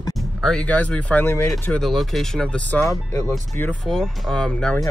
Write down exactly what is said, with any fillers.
All right, you guys, we finally made it to the location of the Saab. It looks beautiful. Um, now we have